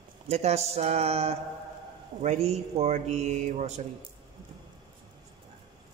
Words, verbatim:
Let us uh, ready for the rosary.